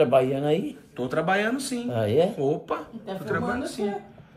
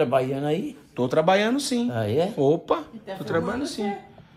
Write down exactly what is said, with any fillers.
Trabalhando aí? Tô trabalhando sim. Ah, é? Opa, tô trabalhando sim.